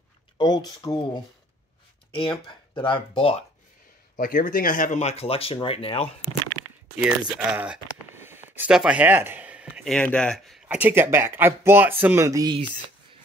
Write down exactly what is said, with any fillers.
old school amp that I've bought. Like everything I have in my collection right now is uh, stuff I had. And uh, I take that back. I've bought some of these